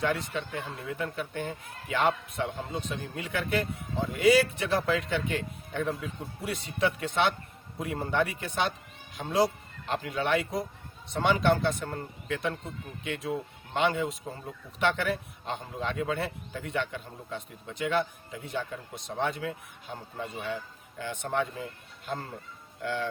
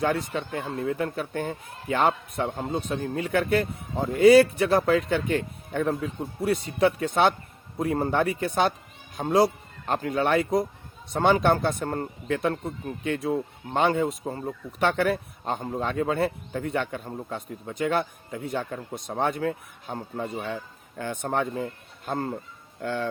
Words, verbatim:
गुजारिश करते हैं, हम निवेदन करते हैं कि आप सब हम लोग सभी मिल करके और एक जगह बैठ करके एकदम बिल्कुल पूरी शिद्दत के साथ, पूरी ईमानदारी के साथ हम लोग अपनी लड़ाई को समान काम का समान वेतन के जो मांग है उसको हम लोग पुख्ता करें और हम लोग आगे बढ़ें। तभी जाकर हम लोग का अस्तित्व बचेगा, तभी जाकर हमको समाज में हम अपना जो है समाज में हम